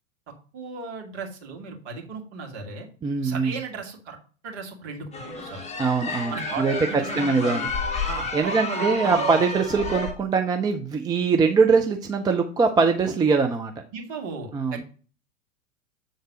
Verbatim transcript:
తక్కువ డ్రెస్సులు మీరు పది కొనుక్కున్నా సరే, హ్మ్. హ్మ్. సరైన డ్రెస్ కరెక్ట్ డ్రెస్ ఒక రెండు కొనుక్కుంటే చాలు. అవును. అవును. మనకి ఇదైతే ఆటోమేటిక్‌గా ఖచ్చితంగా నిజమండి. ఆ! ఎందుకంటే ఆటోమేటిక్‌గా ఆ పది డ్రెస్సులు కొనుక్కుంటాం గానీ, వి ఈ రెండు డ్రెస్సులు ఇచ్చినంత లుక్ ఆ పది డ్రెస్సులు ఇయ్యదన్నమాట. ఇవ్వవు. అవును. ఖచ్